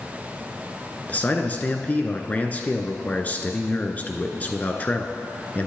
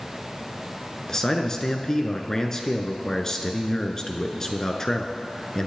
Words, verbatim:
The sight of a stampede on a grand scale requires steady nerves to witness without tremor, and